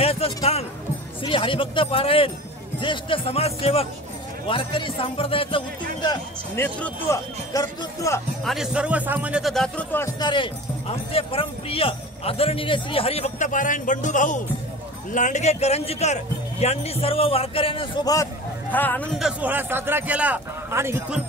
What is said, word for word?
याचं स्थान श्री हरिभक्त पारायण ज्येष्ठ समाजसेवक वारकरी संप्रदायाचं उत्तुंग नेतृत्व कर्तृत्व आणि सर्वसामान्याचं दातृत्व असणारे आमचे परमप्रिय आदरणीय श्री हरिभक्त पारायण बंडू भाऊ लांडगे करंजीकर यांनी सर्व वारकऱ्यांसोबत हा आनंद सोहळा साजरा केला आणि इथून